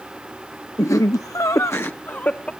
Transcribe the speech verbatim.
(no speech)